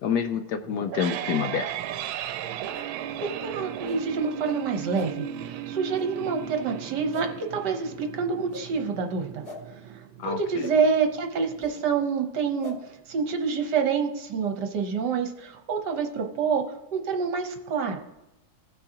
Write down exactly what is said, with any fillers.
ao mesmo tempo mantendo o clima aberto. Tenta corrigir de uma forma mais leve, sugerindo uma alternativa e talvez explicando o motivo da dúvida. Pode okay. dizer que aquela expressão tem sentidos diferentes em outras regiões, ou talvez propor um termo mais claro.